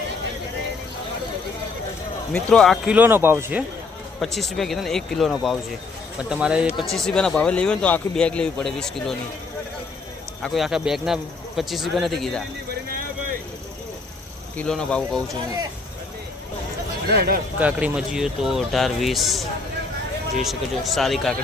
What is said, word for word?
મિત્રો આ કિલોનો ભાવ છે, પચીસ રૂપિયા કીધા ને એક કિલોનો ભાવ છે, પણ તમારે પચીસ રૂપિયાના ભાવે લેવી હોય ને તો આખી બેગ લેવી પડે વીસ કિલોની. આખું આખા બેગના પચીસ રૂપિયા નથી કીધા, કિલોનો ભાવ કહું છું હું. કાકડી મજીએ તો અઢાર વીસ જોઈ શકો છો, સારી કાકડી.